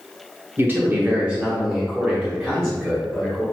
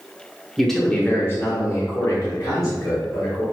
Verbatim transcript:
Utility varies not only according to the kinds of good, but according